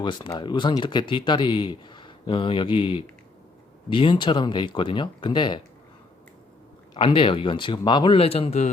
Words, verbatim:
보겠습니다. 우선 이렇게 뒷다리 어, 여기 니은처럼 돼 있거든요. 근데 안 돼요. 이건 지금 마블 레전드